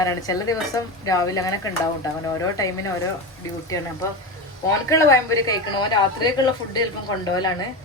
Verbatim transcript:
ചില ദിവസം രാവിലെ അങ്ങനെയൊക്കെ ഉണ്ടാവും കേട്ടോ. അങ്ങനെ ഓരോ ടൈമിന് ഓരോ ഡ്യൂട്ടിയാണ്. അപ്പോൾ ഓനക്കുള്ള പഴംപൊരി കഴിക്കണം, ഓൻ രാത്രിയൊക്കെയുള്ള ഫുഡ് ചിലപ്പം കൊണ്ടുപോകലാണ്.